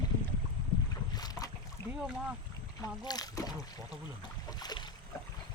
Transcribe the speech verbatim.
দিও মা, মা গো কথা বলো না।